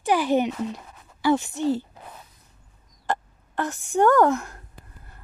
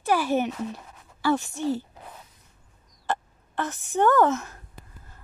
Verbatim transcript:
Da hinten. Auf sie. Ach so.